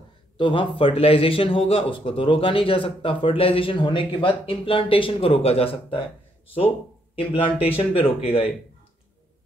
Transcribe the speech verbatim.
तो वहाँ फर्टिलाइजेशन होगा, उसको तो रोका नहीं जा सकता। फर्टिलाइजेशन होने के बाद इम्प्लांटेशन को रोका जा सकता है, सो इम्प्लांटेशन पे रोकेगा ये।